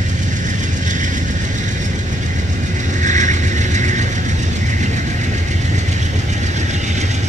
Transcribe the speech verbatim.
(no speech)